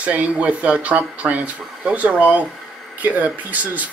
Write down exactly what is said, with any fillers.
Same with uh, trunk transfer. Those are all uh, pieces